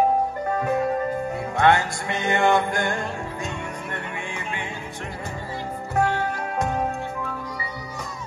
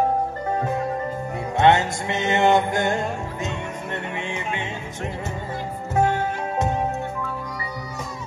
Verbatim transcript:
reminds me of the things that we've been through.